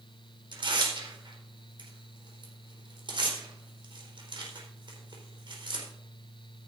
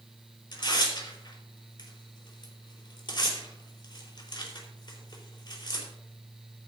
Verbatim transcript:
(no speech)